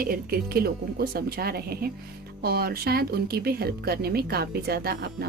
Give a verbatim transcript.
इर्द गिर्द के लोगों को समझा रहे हैं और शायद उनकी भी हेल्प करने में काफ़ी ज़्यादा अपना